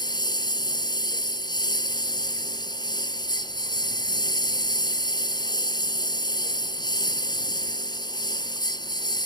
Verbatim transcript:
(no speech)